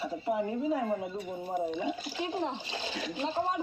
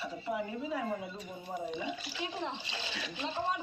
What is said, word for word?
आता पाणी बी नाही म्हणा डुबून मारायला. ठीक ना नका